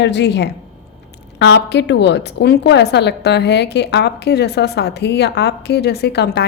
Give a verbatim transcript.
energy है आपके towards, उनको ऐसा लगता है कि आपके जैसा साथी या आपके जैसे कंपैनियन